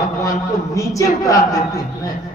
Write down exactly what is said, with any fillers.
भगवान को नीचे उतार देते हैं।